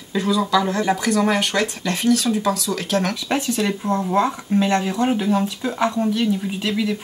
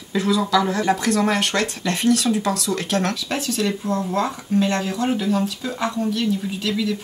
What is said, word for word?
Je vous en reparlerai. La prise en main est chouette, la finition du pinceau est canon. Je sais pas si vous allez pouvoir voir, mais la vérole devient un petit peu arrondie au niveau du début des